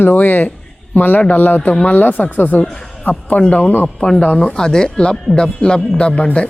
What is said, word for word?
లోయే, మళ్ళీ డల్ అవుతాం, మళ్ళీ success, up and down up and down. అదే లబ్ డబ్ లబ్ డబ్ అంటే